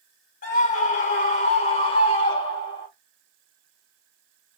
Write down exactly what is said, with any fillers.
(no speech)